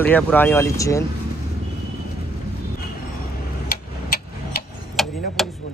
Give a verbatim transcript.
लिया पुरानी वाली चेन।